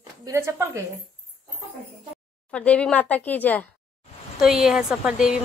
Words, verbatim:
बिना चप्पल के। सफर देवी माता की जय। तो ये है सफर देवी